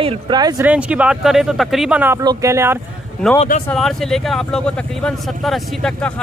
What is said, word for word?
price range की बात करें तो तकरीबन आप लोग कह लें यार नौ दस हज़ार से लेकर आप लोगों को तकरीबन सत्तर अस्सी तक का